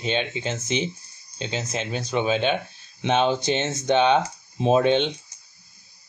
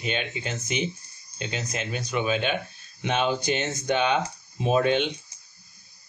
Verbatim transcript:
here you can see you can see advanced provider. Now change the model